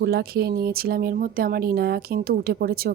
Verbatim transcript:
ছোলা খেয়ে নিয়েছিলাম। এর মধ্যে আমার ইনায়া কিন্তু উঠে পড়েছে